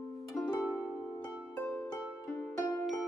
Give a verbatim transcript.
(no speech)